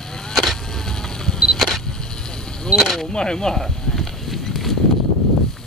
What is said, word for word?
おお、うまいうまい。